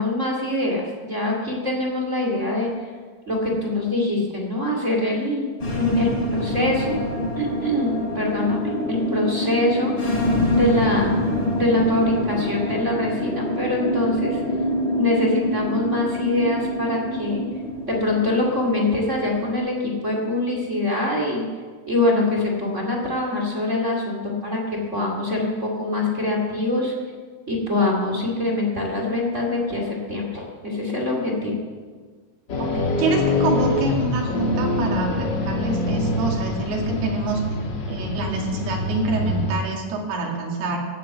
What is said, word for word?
más ideas. Ya aquí tenemos la idea de lo que tú nos dijiste, ¿no? Hacer el, el proceso, perdóname, el proceso de la, de la fabricación de la resina, pero entonces necesitamos más ideas para que de pronto lo comentes allá con el equipo de publicidad y, y bueno, que se pongan a trabajar sobre el asunto para que podamos ser un poco más creativos y podamos incrementar las ventas de aquí a septiembre. Ese es el objetivo. ¿Quieres que convoque una junta para platicarles esto? O sea, decirles que tenemos eh, la necesidad de incrementar esto para alcanzar